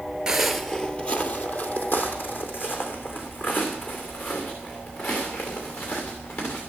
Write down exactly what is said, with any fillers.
(no speech)